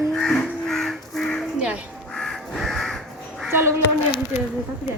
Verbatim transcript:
চালো গুলো নিয়ে